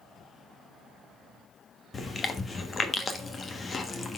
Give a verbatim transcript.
(no speech)